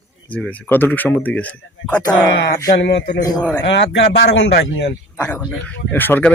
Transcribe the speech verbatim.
জি গেছে কতটুকু সম্পত্তি গেছে? কত আট গানি মতন, আট গা বারো ঘন্টা। সরকার